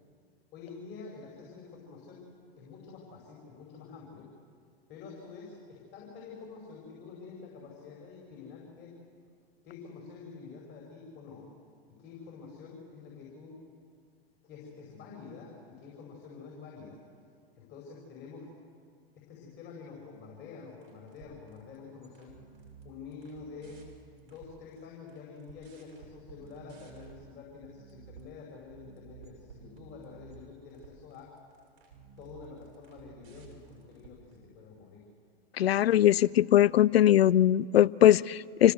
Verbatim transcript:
Hoy en día el acceso a la información es mucho más fácil, es mucho más amplio, pero a su vez es tanta la información que tú no tienes la capacidad de discriminar qué, qué información es de utilidad para ti o no, y qué información es la que tú, que es, es válida y qué información no es válida. Entonces tenemos este sistema que nos bombardea, nos bombardea, nos bombardea la información. Un niño de dos o tres años que hoy en día tiene acceso a un celular, a través del celular tiene acceso a internet, a través del internet tiene acceso a YouTube, a través de YouTube tiene acceso a toda una plataforma de videos y contenido que se te puede ocurrir. Claro, y ese tipo de contenido, pues, pues es